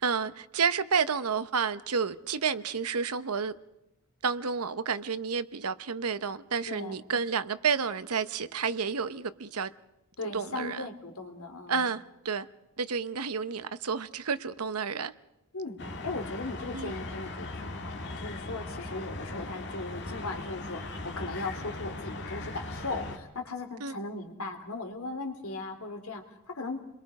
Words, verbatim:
嗯，既然是被动的话，就即便你平时生活当中啊，我感觉你也比较偏被动，但是你对。跟两个被动的人在一起，他也有一个比较主对，动的人。相对主动的，嗯。嗯，对，那就应该由你来做这个主动的人。嗯，哎，我觉得你这个建议真的就挺好的。就是说其实有的时候他就是尽管就是说我可能要说出我自己的真实感受，那他才能才嗯。能明白，可能我就问问题呀，或者这样，他可能